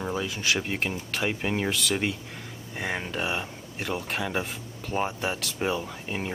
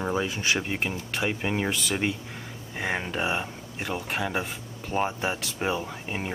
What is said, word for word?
relationship. You can type in your city and uh, it'll kind of plot that spill in your